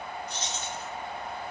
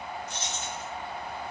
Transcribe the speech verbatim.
(no speech)